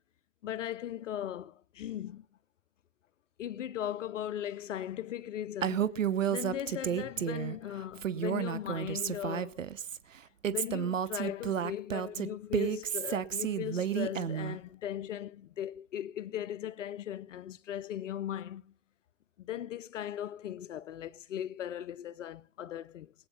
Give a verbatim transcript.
But I think uh, if we talk about like scientific I reason, hope your will's then up they to said date, that dear, when uh, for when you're your not going to mind uh, survive this. It's when the you multi try to black sleep but you belted, feel big, st- you sexy feel Lady stressed Emma. and tension, they, if, if there is a tension and stress in your mind, then this kind of things happen like sleep paralysis and other things.